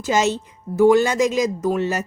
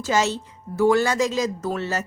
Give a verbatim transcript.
চাই, দোলনা দেখলে দোলনা